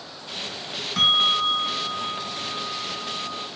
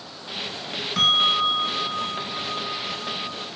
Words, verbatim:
(no speech)